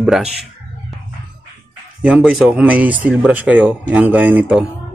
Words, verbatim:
brush. Yan boys, so kung may steel brush kayo, yan gaya nito.